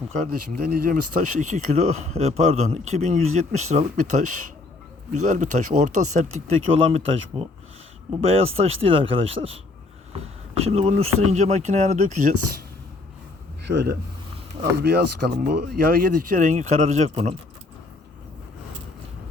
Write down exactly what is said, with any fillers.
Kardeşim deneyeceğimiz taş iki kilo pardon iki bin yüz yetmiş liralık bir taş. Güzel bir taş. Orta sertlikteki olan bir taş bu. Bu beyaz taş değil arkadaşlar. Şimdi bunun üstüne ince makine yani dökeceğiz. Şöyle az bir yağ sıkalım. Bu yağ yedikçe rengi kararacak bunun.